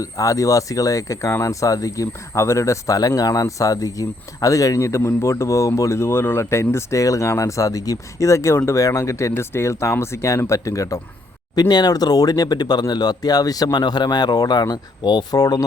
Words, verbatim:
ആദിവാസികളെയൊക്കെ കാണാൻ സാധിക്കും, അവരുടെ സ്ഥലം കാണാൻ സാധിക്കും. അത് കഴിഞ്ഞിട്ട് മുൻപോട്ട് പോകുമ്പോൾ ഇതുപോലുള്ള ടെൻറ്റ് സ്റ്റേകൾ കാണാൻ സാധിക്കും. ഇതൊക്കെ ഉണ്ട്, വേണമെങ്കിൽ ടെൻറ്റ് സ്റ്റേയിൽ താമസിക്കാനും പറ്റും കേട്ടോ. പിന്നെ ഞാൻ അവിടുത്തെ റോഡിനെ പറ്റി പറഞ്ഞല്ലോ, അത്യാവശ്യം മനോഹരമായ റോഡാണ്. ഓഫ് റോഡൊന്നും